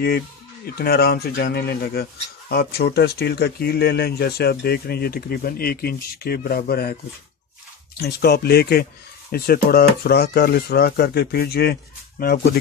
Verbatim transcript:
ये इतना आराम से जाने नहीं लगा। आप छोटा स्टील का कील ले लें, जैसे आप देख रहे हैं ये तकरीबन एक इंच के बराबर है कुछ। इसको आप लेके इससे थोड़ा सुराख कर ले, सुराख करके फिर जो मैं आपको